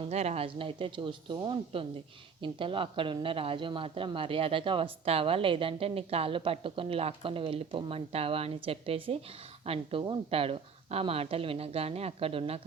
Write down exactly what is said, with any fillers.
రాజును అయితే చూస్తూ ఉంటుంది. ఇంతలో అక్కడ ఉన్న రాజు మాత్రం మర్యాదగా వస్తావా లేదంటే నీ కాళ్ళు పట్టుకొని లాక్కొని వెళ్ళిపోమంటావా అని చెప్పేసి అంటూ ఉంటాడు. ఆ మాటలు వినగానే అక్కడున్న